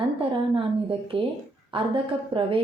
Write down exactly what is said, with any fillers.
ನಂತರ ನಾನು ಇದಕ್ಕೆ ಅರ್ಧ ಕಪ್ ರವೆ